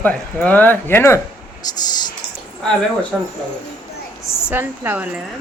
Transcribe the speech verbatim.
હા જેનો આ લેવો સનફ્લાવર સનફ્લાવર લેવા